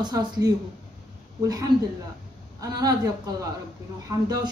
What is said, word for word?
رصاص ليهم، والحمد لله انا راضيه بقضاء ربنا وحمداه.